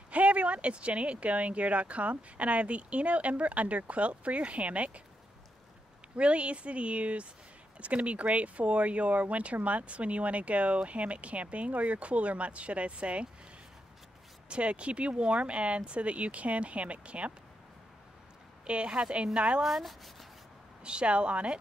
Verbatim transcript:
Hey everyone, it's Jenny at going gear dot com, and I have the Eno Ember Underquilt for your hammock. Really easy to use. It's going to be great for your winter months when you want to go hammock camping, or your cooler months should I say, to keep you warm and so that you can hammock camp. It has a nylon shell on it,